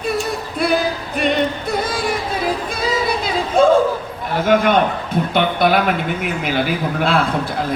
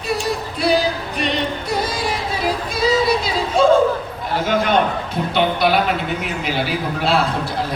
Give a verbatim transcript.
แล้วก็ตอนตอนแรกมันยังไม่มีเมโลดี้ผมไม่รู้ผมจะอะไร